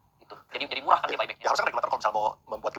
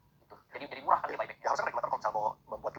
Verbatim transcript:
Gitu. Jadi jadi murah kan dia buybacknya. Ya harusnya kan regulator kalau misal mau membuat